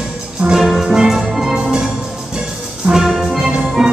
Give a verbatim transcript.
(no speech)